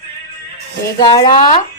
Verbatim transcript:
এগারা